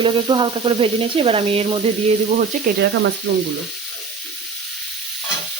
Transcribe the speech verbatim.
এগুলোকে একটু হালকা করে ভেজে নিয়েছি। এবার আমি এর মধ্যে দিয়ে দেবো হচ্ছে কেটে রাখা মাশরুমগুলো।